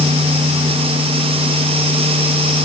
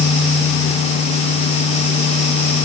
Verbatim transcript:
(no speech)